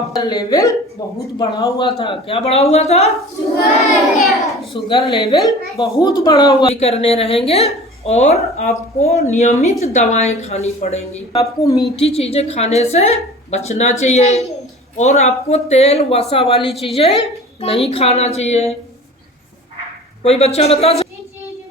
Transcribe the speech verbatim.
Level बहुत बढ़ा हुआ था। क्या बढ़ा हुआ था? शुगर शुगर लेवल बहुत बढ़ा हुआ करने रहेंगे और आपको नियमित दवाएं खानी पड़ेंगी। आपको मीठी चीजें खाने से बचना चाहिए और आपको तेल वसा वाली चीजें नहीं खाना चाहिए। कोई बच्चा बता